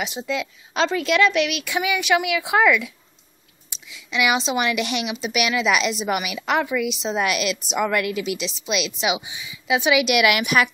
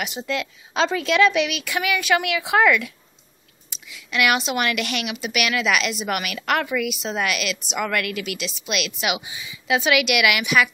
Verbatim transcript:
with it. Aubrey, get up, baby. Come here and show me your card. And I also wanted to hang up the banner that Isabel made Aubrey so that it's all ready to be displayed. So that's what I did. I unpacked